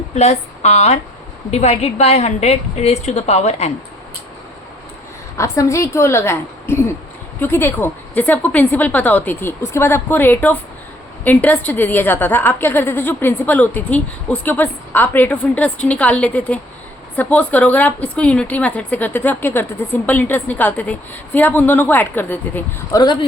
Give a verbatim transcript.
plus r divided by one hundred raised to the power n। आप समझिए क्यों लगाएं? क्योंकि देखो जैसे आपको प्रिंसिपल पता होती थी, उसके बाद आपको रेट ऑफ इंटरेस्ट दे दिया जाता था। आप क्या करते थे, जो प्रिंसिपल होती थी उसके ऊपर आप रेट ऑफ इंटरेस्ट निकाल लेते थे। सपोज करो अगर आप इसको यूनिटरी मेथड से करते थे, आप क्या करते थे, सिंपल इंटरेस्ट निकालते थे, फिर आप उन दोनों को ऐड कर देते थे। और अगर